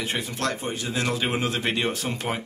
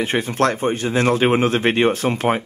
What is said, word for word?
show you some flight footage, and then I'll do another video at some point.